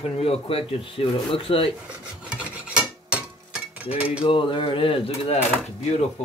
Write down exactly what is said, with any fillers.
Open real quick just to see what it looks like. There you go, there it is. Look at that. That's beautiful.